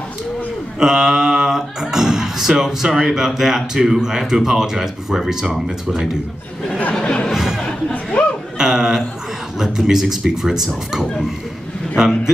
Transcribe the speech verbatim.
Uh, so, sorry about that, too. I have to apologize before every song. That's what I do. Uh, let the music speak for itself, Colton. Um,